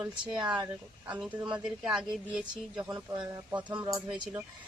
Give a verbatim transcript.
চলছে। আর আমি তো তোমাদেরকে আগে দিয়েছি যখন প্রথম রথ হয়েছিল